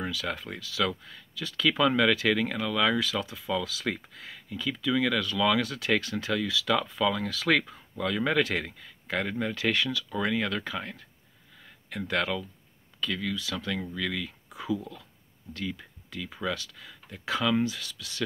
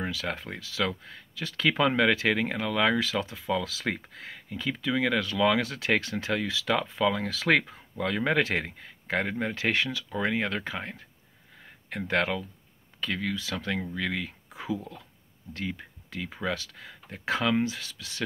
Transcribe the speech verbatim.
endurance athletes. So just keep on meditating and allow yourself to fall asleep. And keep doing it as long as it takes until you stop falling asleep while you're meditating, guided meditations or any other kind. And that'll give you something really cool, deep, deep rest that comes specifically